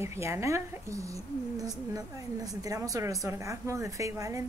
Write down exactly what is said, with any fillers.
lesbiana y nos, nos, nos enteramos sobre los orgasmos de Faye Valentine.